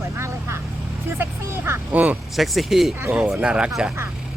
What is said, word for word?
สวยมากเลยค่ะชื่อเซ็กซี่ค่ะอือเซ็กซี่โอ้น่ารักจ้ะ